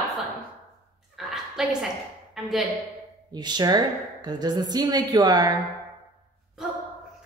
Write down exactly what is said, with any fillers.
Fun. Uh, like I said, I'm good. You sure? Because it doesn't seem like you are. Well,